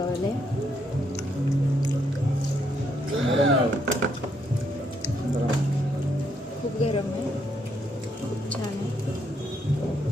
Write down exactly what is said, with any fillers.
boleh. खूप गरम आहे, खूप छान आहे.